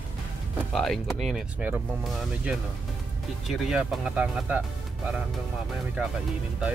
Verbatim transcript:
Papain ko na yun. Tapos meron pang mga ano dyan, oh. Chichirya, pangata-ngata. Para hanggang mamaya may kakainin tayo.